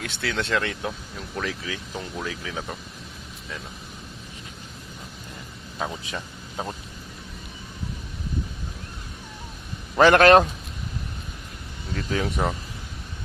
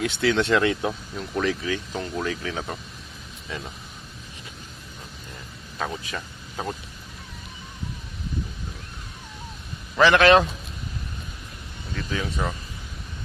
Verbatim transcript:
Stay na siya rito, yung kulay gray, itong kulay gray na to. Ayan o. Ayan. Takot siya. Takot. Kumain na kayo. Dito yung so.